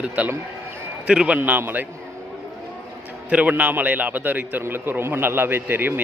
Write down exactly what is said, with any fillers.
திருத்தலம் திருவண்ணாமலை. திருவண்ணாமலையில் அவதரித்தவங்களுக்கு ரொம்ப நல்லாவே தெரியும்.